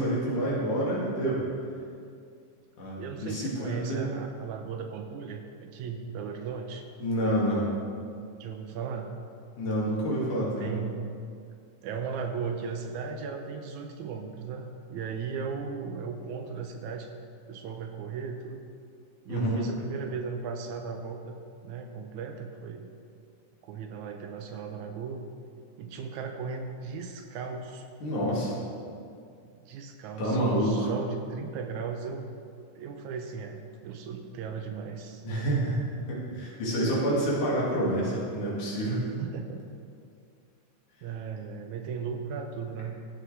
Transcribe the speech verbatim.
aí tu vai embora, deu. Ah, eu não sei se você conhece a, a Lagoa da Pampulha, aqui em Belo Horizonte. Não, não. Já ouviu falar? Não, nunca ouvi falar. Tem, é uma lagoa aqui na cidade, ela tem dezoito quilômetros, né? E aí é o, é o ponto da cidade, o pessoal vai correr, tudo. E eu uhum. fiz a primeira vez ano passado a volta, né, completa, que foi a corrida lá internacional da Lagoa. E tinha um cara correndo descalço. Nossa! Descalço, tá um sol de trinta graus. Eu, eu falei assim, é, eu sou Nutella demais. Isso aí só pode ser pagar promessa, não é possível. É, mas tem louco pra tudo, né?